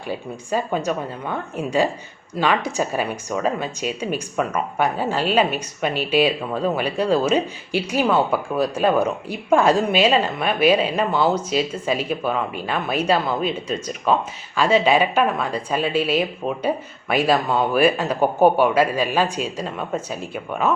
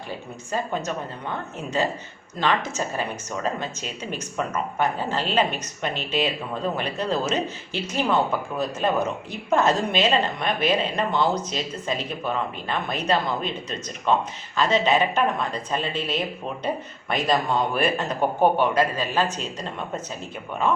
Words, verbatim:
Chocolate மிக்ஸை கொஞ்சம் கொஞ்சமாக இந்த நாட்டு சக்கரை மிக்ஸோடு நம்ம சேர்த்து மிக்ஸ் பண்ணுறோம். பாருங்கள், நல்லா மிக்ஸ் பண்ணிகிட்டே இருக்கும்போது உங்களுக்கு அது ஒரு இட்லி மாவு பக்குவத்தில் வரும். இப்போ அது மேலே நம்ம வேறு என்ன மாவு சேர்த்து சலிக்க போகிறோம் அப்படின்னா மைதா மாவு எடுத்து வச்சுருக்கோம். அதை டைரெக்டாக நம்ம அந்த சல்லடையிலேயே போட்டு மைதா மாவு, அந்த கொக்கோ பவுடர் இதெல்லாம் சேர்த்து நம்ம இப்போ சலிக்க போகிறோம்.